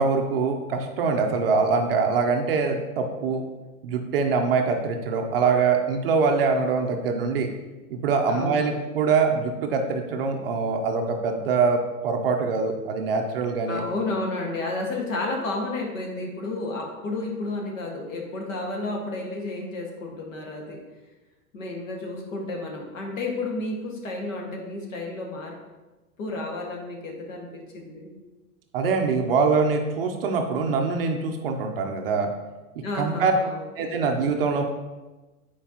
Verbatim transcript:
వరకు కష్టం అండి అసలు. అలాంటి అలాగంటే తప్పు. జుట్టేంది అమ్మాయి కత్తిరించడం. అలాగా ఇంట్లో వాళ్ళే అనడం దగ్గర నుండి, ఇప్పుడు అవును. అమ్మాయిలకి కూడా జుట్టు కత్తిరించడం ఆహ్, అదొక పెద్ద పొరపాటు గాదు. అది నేచురల్‌గానే అవునవునండి. అదసలు చాలా కామన్ అయిపోయింది. ఇప్పుడు, అప్పుడు, ఇప్పుడు అని కాదు. ఎప్పుడు కావాలో అప్పుడెళ్లి చేయించేసుకుంటున్నారది. మెయిన్‌గా చూసుకుంటే మనం. అంటే ఇప్పుడు మీకు స్టైల్‌లో అంటే మీ స్టైల్‌లో మార్పు రావాలని మీకెందుకనిపిచ్చింది? అదే అండి. వాళ్ళని చూస్తున్నప్పుడు నన్ను నేను చూసుకుంటుంటాను గదా! ఈ కంపేర్ ఆహాహా! అనేది నా జీవితంలో